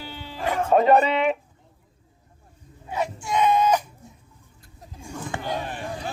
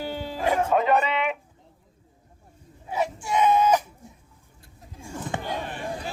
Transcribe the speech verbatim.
Hazari